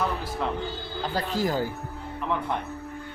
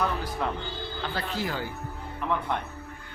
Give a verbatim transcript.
ইসলাম। আপনার কি হয়? আমার ভাই।